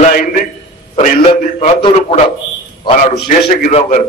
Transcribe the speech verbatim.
ఇలా అయింది. సరే ఇల్లంది ప్రాంతంలో కూడా ఆనాడు శేషగిరిరావు గారు